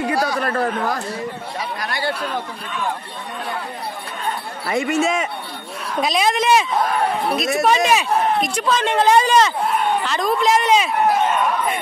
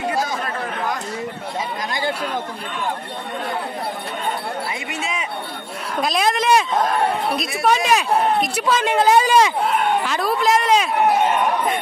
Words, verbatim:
అయిపోయిందే ఇంకా లేదులే ఇంక ఇచ్చిపోండి ఇచ్చిపోండి ఇంకా లేదులే ఆడ ఊపు లేదులే